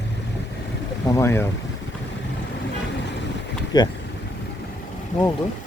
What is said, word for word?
Aman ya. Gel. Ne oldu?